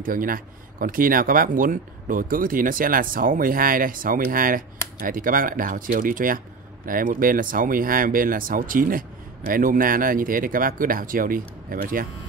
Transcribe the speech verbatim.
thường như này. Còn khi nào các bác muốn đổi cữ thì nó sẽ là sáu mươi hai đây, sáu mươi hai đây. Đấy, thì các bác lại đảo chiều đi cho em. Đấy, một bên là sáu mươi hai, một bên là sáu mươi chín này. Đấy, nôm na nó là như thế thì các bác cứ đảo chiều đi để vào cho em.